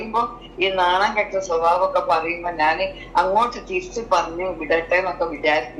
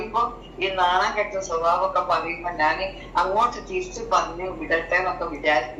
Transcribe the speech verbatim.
ഇപ്പൊ ഈ നാണം കെട്ട സ്വഭാവമൊക്കെ പറയുമ്പോ ഞാൻ അങ്ങോട്ട് തിരിച്ചു പറഞ്ഞു വിടട്ടെ എന്നൊക്കെ വിചാരിച്ചു.